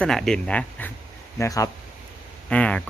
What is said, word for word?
ษณะเด่นนะนะครับอ่า